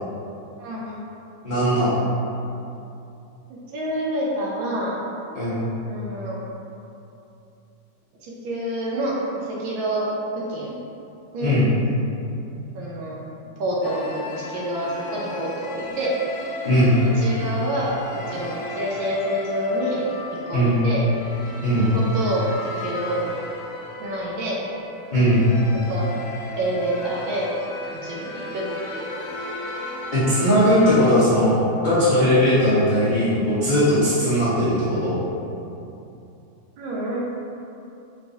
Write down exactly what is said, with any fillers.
なんなん？宇宙ルータは、うん。あの、地球の赤道付近に、うん。あの、通って飛ぶ。地球の外に通って飛んで、うん。内側は一応水平線上に引っ込んでうん。て、うん。外と地球を繋いで、うん。あと、エレベーターで宇宙に行くっていう。え、繋ぐってことは、その、ガチのエレベーターみたいに、もうずっと筒になってるってこと？うんうん。